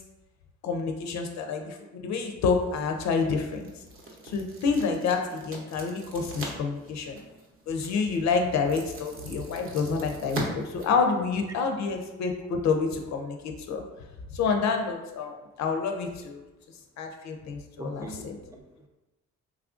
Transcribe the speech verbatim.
communication style. Like if, the way you talk are actually different. So things like that again can really cause miscommunication. Because you you like direct stuff, your wife does not like direct stuff. So how do you how do you expect both of you to communicate well? So on that note, um, I would love you to just add few things to all I've said.